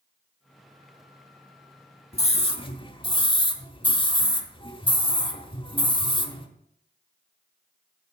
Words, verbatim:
(no speech)